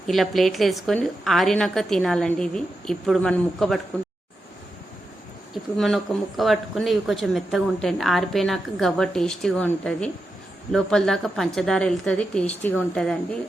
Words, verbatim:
ఇలా ప్లేట్లు వేసుకొని ఆరినాక తినాలండి ఇవి. ఇప్పుడు మనం ముక్క పట్టుకుంటే ఇప్పుడు మనం ఒక ముక్క పట్టుకుని ఇవి కొంచెం మెత్తగా ఉంటాయండి. ఆరిపోయినాక గవ్వ టేస్టీగా ఉంటుంది, లోపల దాకా పంచదార వెళ్తుంది, టేస్టీగా ఉంటుందండి.